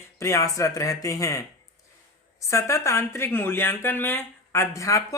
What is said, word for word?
प्रयासरत रहते हैं। सतत आंतरिक मूल्यांकन में अध्यापकों